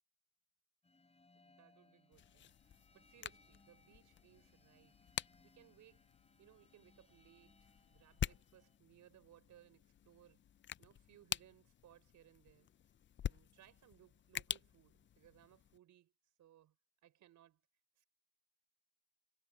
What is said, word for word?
That would be good. But seriously, the beach feels right. We can wake, you know, we can wake up late, grab breakfast near the water, and explore, you know, few hidden spots here and there. And try some lo- local food because I'm a foodie, so I cannot